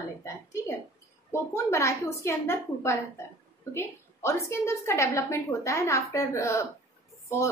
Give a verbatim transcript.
लेता है, ठीक है। कोकून बना के उसके अंदर पुपा रहता है, ओके, और उसके अंदर उसका डेवलपमेंट होता है एंड आफ्टर